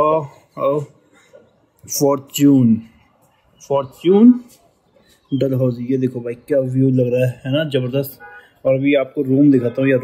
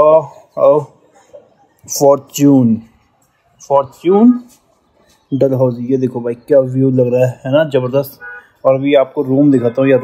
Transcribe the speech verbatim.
of Fortune Fortune Dalhousie. ये देखो भाई क्या व्यू लग रहा है है ना, ज़बरदस्त। और अभी आपको रूम दिखाता हूँ यार।